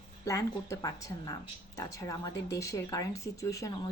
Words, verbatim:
Plan করতে পারছেন না। তাছাড়া আমাদের দেশের কারেন্ট সিচুয়েশন